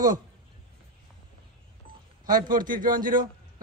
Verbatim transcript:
Five four three two one zero.